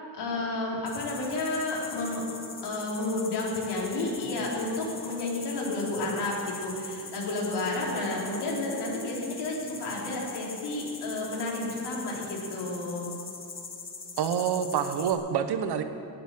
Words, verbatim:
Eee, apa namanya, mem eee, mengundang penyanyi iya, untuk menyanyikan lagu-lagu Arab gitu. Lagu-lagu Arab nah kemudian na nanti biasanya kita suka ada sesi, eee, menari bersama gitu. Oh, paham. Wah, berarti menarik